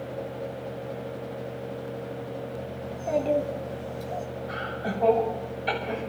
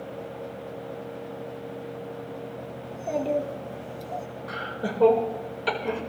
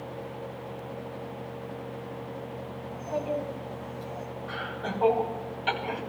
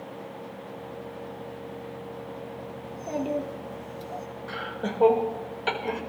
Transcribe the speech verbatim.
Aduh.